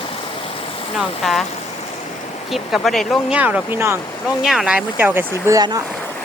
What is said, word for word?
น้องคะคลิปกับประเด็นลงเง่าหรอพี่น้องลงเง่าหลายมือเจ้ากับสีเบื่อเนาะ